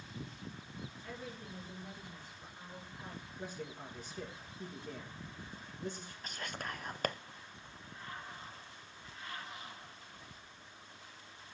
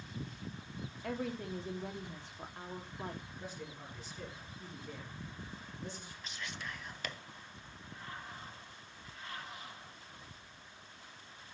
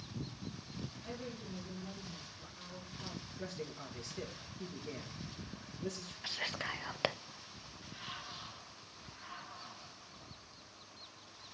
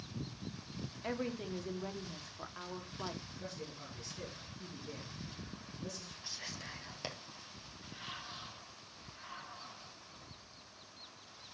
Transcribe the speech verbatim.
Everything is in readiness for our flight. Resting on his stick, he began. Missus Was this guy up?